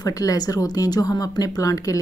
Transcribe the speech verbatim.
fertiliser होते हैं जो हम अपने प्लांट के लिए